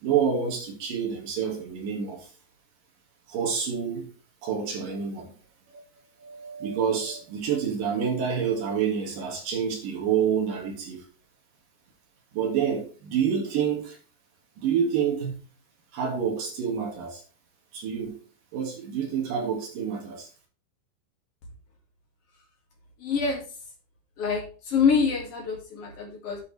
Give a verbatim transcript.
No one wants to kill themselves in the name of hustle culture anymore. Because the truth is that mental health awareness has changed the whole narrative. But then, do you think do you think hard work still matters to you? What's, do you think hard work still matters? Yes, like to me, yes, that does matter because